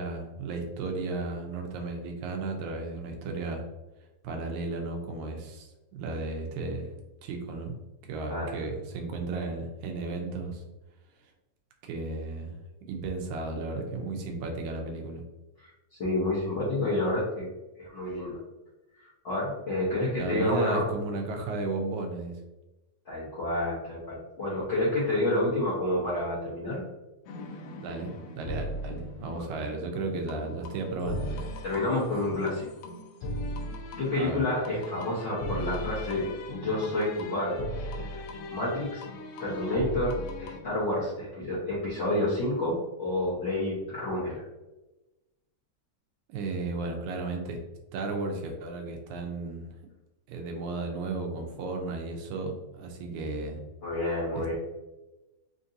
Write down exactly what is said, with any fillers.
la historia norteamericana a través de una historia paralela, ¿no? Como es la de este chico, ¿no? Que va, Ah, que se encuentra en, en eventos que impensados, la verdad que es muy simpática la película. sí, muy simpático y la verdad es que es muy lindo. A ver, eh, ¿querés que te La diga vida es una? como una caja de bombones, dice. Tal cual, tal cual. Bueno, ¿querés que te diga la última como para terminar? Dale, dale, dale, dale. Vamos a Bueno, ver, yo creo que ya lo estoy aprobando. terminamos con un clásico. ¿Qué A ver. película es famosa por la frase Yo soy tu padre? ¿Matrix, Terminator, Star Wars Epi- Episodio cinco o Blade Runner? Eh, bueno, claramente Star Wars y ahora que están eh, de moda de nuevo con Fortnite y eso, así que Muy bien, muy es- bien.